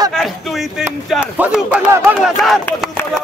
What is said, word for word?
এক দুই তিন চার